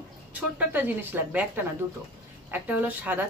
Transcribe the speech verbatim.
ছোট্ট একটা জিনিস লাগবে, একটা না দুটো। একটা হলো সাদা